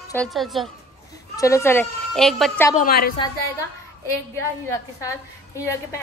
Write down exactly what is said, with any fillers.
चल चल चल चलो चले। एक बच्चा अब हमारे साथ जाएगा, एक गया हीरा के साथ। हीरा के